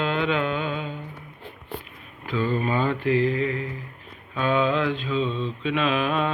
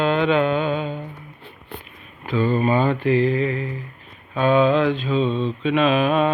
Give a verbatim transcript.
তোমাতে আজ হোক না।